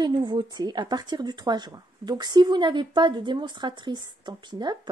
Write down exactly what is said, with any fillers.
les nouveautés à partir du trois juin. Donc si vous n'avez pas de démonstratrice Stampin' Up,